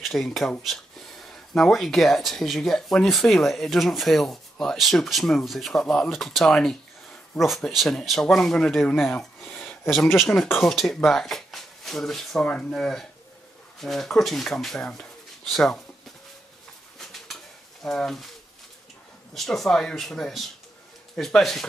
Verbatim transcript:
sixteen coats. Now what you get is you get, when you feel it, it doesn't feel like super smooth. It's got like little tiny rough bits in it. So what I'm going to do now is I'm just going to cut it back with a bit of fine uh, uh, cutting compound. So um, the stuff I use for this is basically